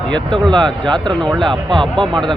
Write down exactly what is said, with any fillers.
ಎತ್ತುಗಳ ಜಾತ್ರೆನ ಒಳ್ಳೆ ಹಬ್ಬ ಹಬ್ಬ ಮಾಡಿದಾಗ